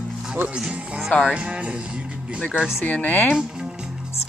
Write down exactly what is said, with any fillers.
Oops, sorry. The Garcia name.